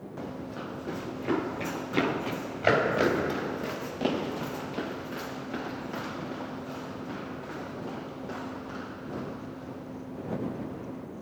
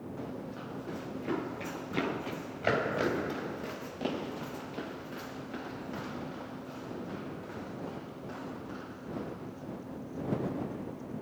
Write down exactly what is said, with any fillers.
(no speech)